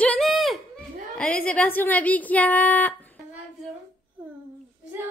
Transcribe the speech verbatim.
Tenez! Allez, c'est parti, on habille Chiara. Ça va bien.